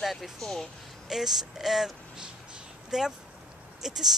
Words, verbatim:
that before, is uh, they have, it is